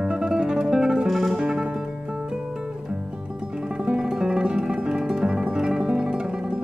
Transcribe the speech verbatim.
(no speech)